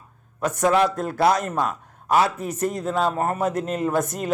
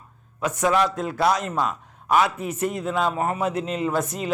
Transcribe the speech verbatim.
வஸ்ஸலாத்தில் காயிமா ஆத்தி சையதுனா முஹம்மதினில் வசீல